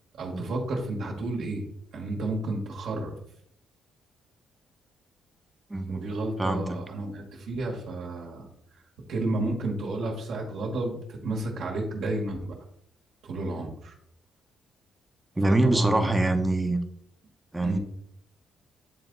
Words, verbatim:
او تفكر في انت هتقول ايه، يعني انت ممكن تخرف. مم. ودي غلطة فهمتك. انا وقعت فيها. ف كلمة ممكن تقولها في ساعة غضب تتمسك عليك دايما بقى طول العمر. جميل فطبعا بصراحة لا. يعني. يعني مم.